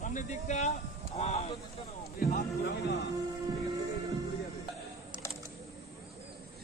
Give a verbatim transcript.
সামনের দিকটা হাত